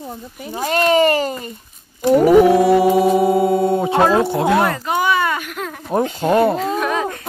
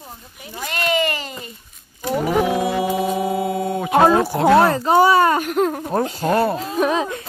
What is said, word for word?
네. 오, 저 얼굴 커 이거 와. 얼굴 커.